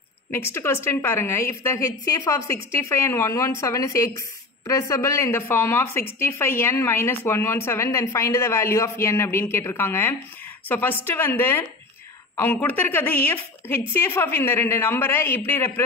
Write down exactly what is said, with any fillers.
Next question பாருங்க. If the H C F of sixty-five and one hundred seventeen is expressible in the form of sixty-five n minus one hundred seventeen, then find the value of n அப்படின்னு கேட்டிருக்காங்க. So first வந்து அவங்க கொடுத்துருக்கிறது if H C F of இந்த ரெண்டு நம்பரை இப்படி represent